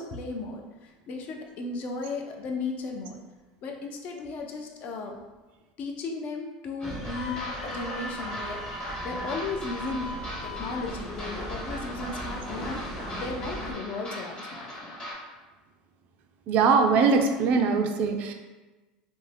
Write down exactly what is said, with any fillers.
play more. They should enjoy the nature more. But instead, we are just uh, teaching them to be a generation where they're always using technology, they're always using smartphone. Their life revolves around smartphone. Yeah, well explained, I would say.